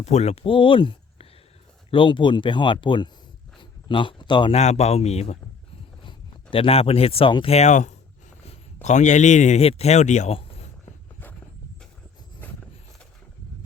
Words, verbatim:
พุ่นละพุ่นลงพุ่นไปหอดพุ่นเนาะต่อหน้าเบาหมีพุ่นแต่หน้าเพิ่นเห็ดสองแถวของยายลี่นี่เห็ดแถวเดียว